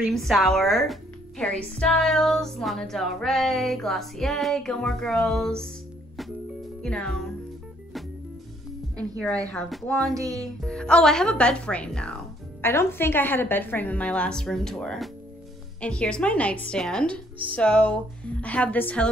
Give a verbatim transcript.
Cream Sour, Harry Styles, Lana Del Rey, Glossier, Gilmore Girls, you know. And here I have Blondie. Oh, I have a bed frame now. I don't think I had a bed frame in my last room tour. And here's my nightstand. So I have this Hello